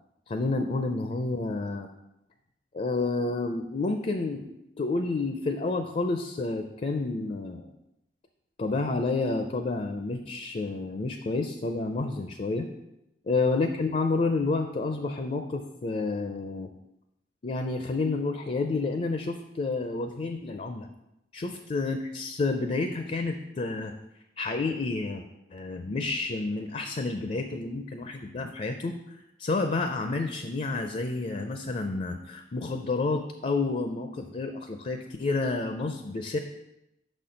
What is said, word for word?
خلّينا نقول إن هي آآ ممكن تقول في الأول خالص آه، كان طابعها عليَّ طابع مش مش كويس، طابع مُحزِن شوية، آآ ولكن مع مرور الوقت أصبح الموقف آه، يعني خلّينا نقول حيادي، لإن أنا شُفت آه، وجهين للعملة، شُفت ناس بدايتها كانت آه، حقيقي آآ مش من أحسن البدايات اللي ممكن واحد يبدأها في حياته، سواء بقى أعمال شنيعة زي مثلًا مخدرات أو مواقف غير أخلاقية كتيرة، نصب، سرقة.